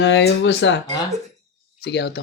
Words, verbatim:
Ayun, boss ah. Ha? Sige, auto.